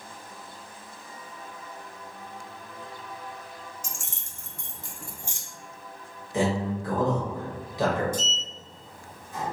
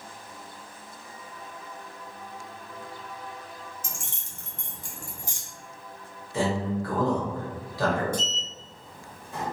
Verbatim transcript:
Then go along, Doctor.